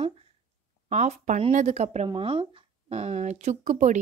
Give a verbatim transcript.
of பண்ணதுக்கப்புறமா சுக்கு பொடி